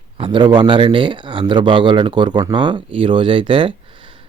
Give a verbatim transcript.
అందరూ బాగున్నారండి. అందరూ బాగోవాలని కోరుకుంటున్నాం. ఈరోజైతే